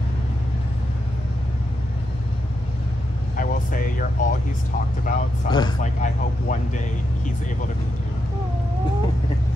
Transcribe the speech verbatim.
I will say you're all he's talked about, so I was like, I hope one day he's able to meet you.